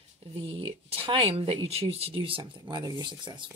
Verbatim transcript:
the time that you choose to do something, whether you're successful